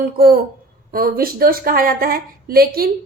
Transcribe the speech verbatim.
उनको विषदोष कहा जाता है, लेकिन